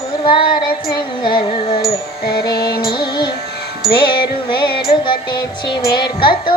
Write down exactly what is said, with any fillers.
ఊర్వార చెంగల్వలు తరేని వేరు వేరుగా తెచ్చి వేడుకతో